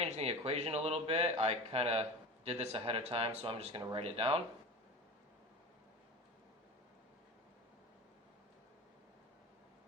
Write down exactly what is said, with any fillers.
Changing the equation a little bit, I kind of did this ahead of time, so I'm just going to write it down.